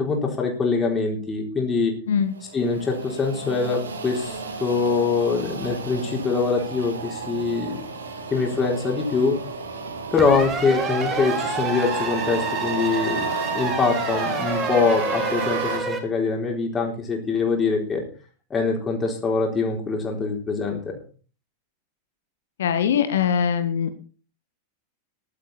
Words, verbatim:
punto a fare i collegamenti. Quindi Mh. sì, in un certo senso era questo nel principio lavorativo che si che mi influenza di più, però anche comunque ci sono diversi contesti, quindi impatta un un po' a trecentosessanta gradi la mia vita, anche se ti devo dire che è nel contesto lavorativo in cui lo sento più presente. Okay, ehm